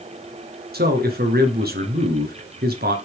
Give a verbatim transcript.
So if a rib was removed, his body